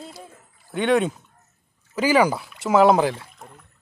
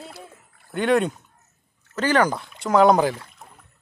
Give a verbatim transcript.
ഒരു കിലോ വരും. ഒരു കിലോ ഉണ്ടോ? ചുമ്മാ കള്ളം പറയല്ലേ.